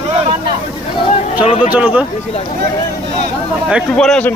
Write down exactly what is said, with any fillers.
চলো তো চলো তো একটু পরে আসুন।